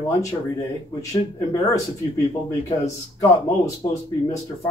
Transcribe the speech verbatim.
lunch every day, which should embarrass a few people because Scott Moe is supposed to be Mister